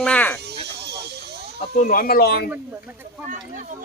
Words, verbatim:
หน้าเอาตัวหนอนมาลอง